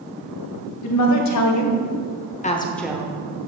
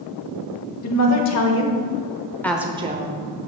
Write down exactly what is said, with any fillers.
"Did mother tell you?" asked Joe.